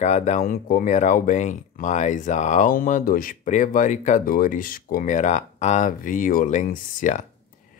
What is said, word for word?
cada um comerá o bem, mas a alma dos prevaricadores comerá a violência.